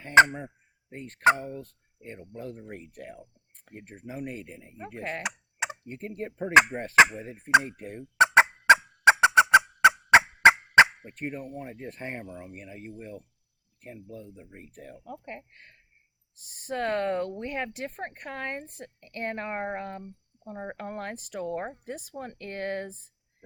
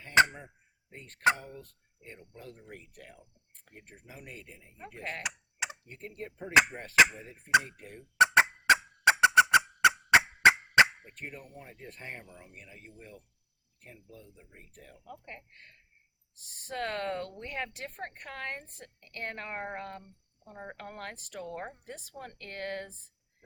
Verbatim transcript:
hammer these coils, it'll blow the reeds out. You, there's no need in it. You okay. just you can get pretty aggressive with it if you need to, but you don't want to just hammer them. You know, you will can blow the reeds out. Okay. So we have different kinds in our um, on our online store. This one is